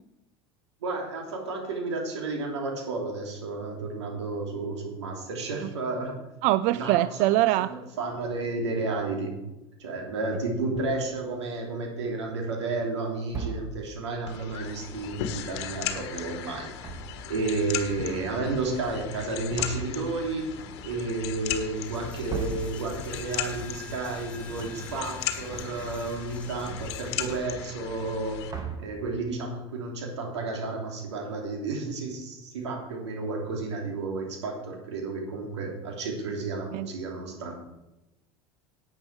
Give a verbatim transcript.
Guarda, ha fatto anche l'imitazione di Cannavacciuolo adesso, tornando su, su MasterChef. Oh, No, perfetto. sono, sono Allora, un fan dei, dei reality. Cioè, beh, T V trash come, come te, Grande Fratello, Amici, Temptation Island, non ne questi questa non è proprio mai. E avendo Sky a casa dei miei genitori, e qualche, qualche reality Sky, tipo gli Spazio, ogni tanto, a tempo perso, eh, quelli diciamo in cui non c'è tanta caciara, ma si parla di, di- si, si fa più o meno qualcosina tipo X Factor, credo che comunque al centro ci sia la eh, musica nonostante.